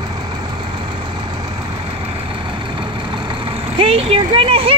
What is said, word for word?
Pete, you're gonna hit